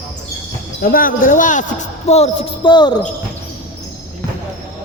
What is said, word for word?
Tama, dalawa, six four, six four.